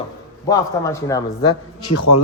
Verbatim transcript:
Bu avtomashinamizda chexollar